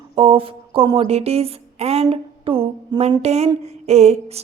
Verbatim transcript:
of commodities and to maintain a